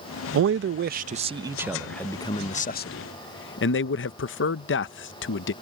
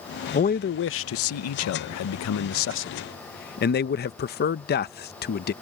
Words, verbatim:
Only their wish to see each other had become a necessity, and they would have preferred death to a dictatorship.